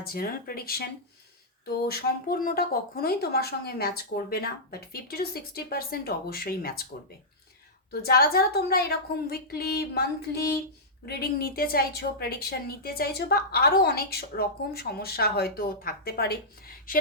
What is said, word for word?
General prediction. তো সম্পূর্ণটা কখনোই তোমার সঙ্গে ম্যাচ করবে না, but fifty two sixty percent অবশ্যই ম্যাচ করবে। তো যারা যারা তোমরা এরকম উইকলি মান্থলি রিডিং নিতে চাইছো, প্রেডিকশন নিতে চাইছো, বা আরও অনেক রকম সমস্যা হয়তো থাকতে পারে,